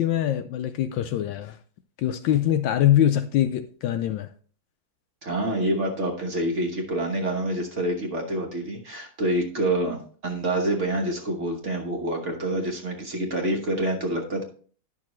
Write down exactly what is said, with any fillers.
में मतलब कि खुश हो जाएगा कि उसकी इतनी तारीफ भी हो सकती है ग- गाने में। हाँ, ये बात तो आपने सही कही कि पुराने गानों में जिस तरह की बातें होती थी, तो एक अ, अंदाजे बयां जिसको बोलते हैं वो हुआ करता था, जिसमें किसी की तारीफ कर रहे हैं तो लगता था